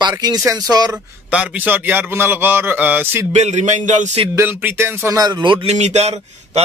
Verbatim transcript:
parking সেন্সৰ তাৰ পিছত ইয়াৰ আপোনালোকৰ seat belt reminder seat belt প্ৰিটেনশনাৰ load limiter